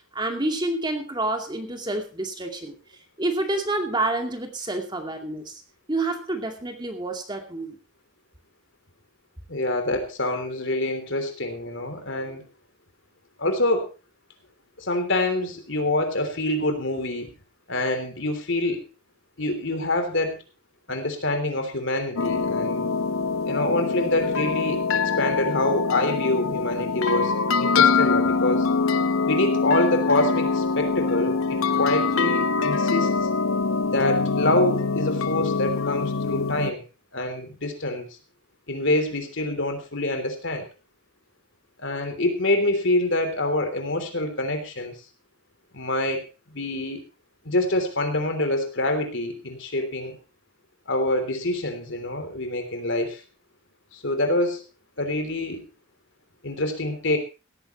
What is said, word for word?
Ambition can cross into self destruction if it is not balanced with self awareness. You have to definitely watch that movie. Yeah, that sounds really interesting, you know. And also, sometimes you watch a feel good movie and you feel you you have that understanding of humanity. And you know, one film that really expanded how I view humanity was Interstellar, because beneath all the cosmic spectacle, it quietly insists that love is a force that comes through time and distance in ways we still don't fully understand. And it made me feel that our emotional connections might be just as fundamental as gravity in shaping our decisions, you know, we make in life. So that was a really interesting take